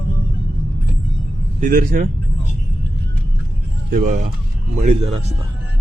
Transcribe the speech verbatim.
इधर छे ना हे बघा मळीचा रस्ता